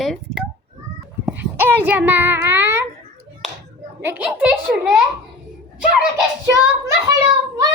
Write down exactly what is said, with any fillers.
ايه يا جماعة لك انت شو ليه شعرك الشوك ما حلو.